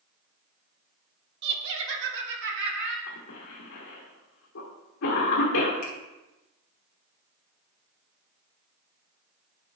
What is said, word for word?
(no speech)